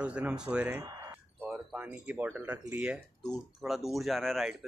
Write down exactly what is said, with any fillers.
उस दिन हम सोए रहे और पानी की बोतल रख ली है। दूर थोड़ा दूर जाना है राइड पे।